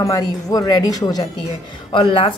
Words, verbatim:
हमारी वो रेडिश हो जाती है। और लास्ट